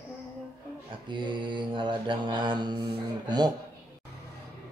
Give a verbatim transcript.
Aki ngaladangan kumuk